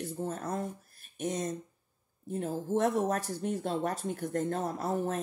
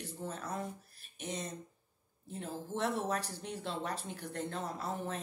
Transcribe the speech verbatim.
is going on. And, you know, whoever watches me is going to watch me because they know I'm on one.